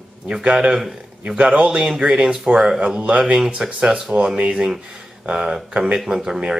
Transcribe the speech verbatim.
You've got a, you've got all the ingredients for a loving, successful, amazing uh, commitment or marriage.